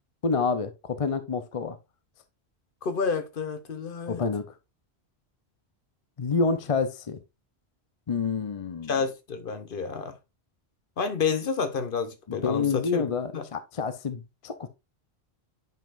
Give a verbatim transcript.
Bu ne abi? Kopenhag, Moskova. Kopenhag'da hatırla, evet. Kopenhag. Lyon, Chelsea. Hmm. Chelsea'dir bence ya. Aynı benziyor zaten, birazcık böyle Benziyor anımsatıyor. da Ch- Chelsea çok